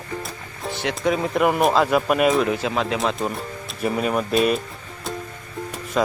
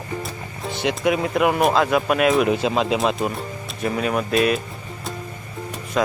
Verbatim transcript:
शेतकरी मित्रांनो, आज आपण या व्हिडिओच्या माध्यमातून जमिनीमध्ये